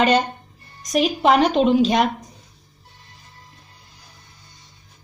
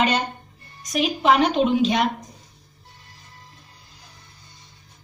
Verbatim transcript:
सहित पानं तोडून घ्या.